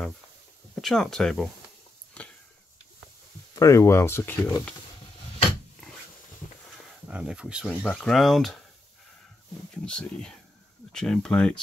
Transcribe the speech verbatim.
have a chart table, very well secured. And if we swing back around, we can see the chain plates